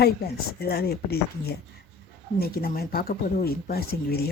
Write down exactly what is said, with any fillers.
Hi friends, எல்லோரும் எப்படி இருக்கீங்க? இன்றைக்கி நம்ம பார்க்க போகிற ஒரு இன்ட்ரெஸ்டிங் வீடியோ.